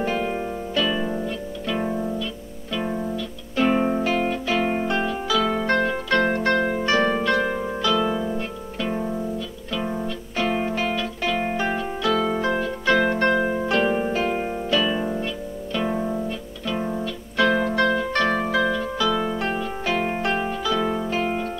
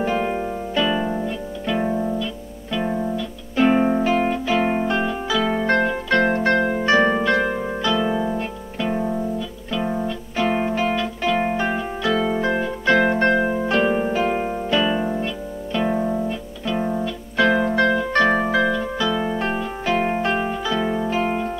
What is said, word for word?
(no speech)